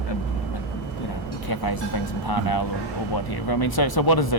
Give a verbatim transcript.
uh, you know, cafes and things in Parnell or, or whatever. I mean, so so what is it